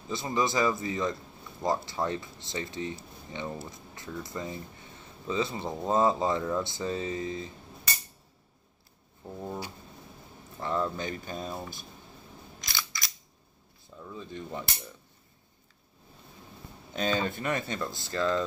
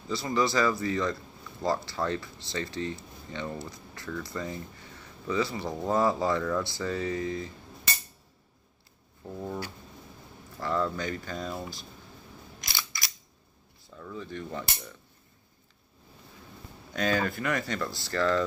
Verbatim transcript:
This one does have the like lock type safety, you know, with the triggered thing, but this one's a lot lighter. I'd say four, five, maybe pounds. So I really do like that. And if you know anything about the Skye,